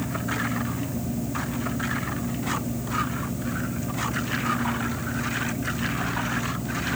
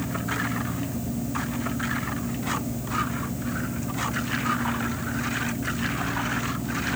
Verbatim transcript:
(no speech)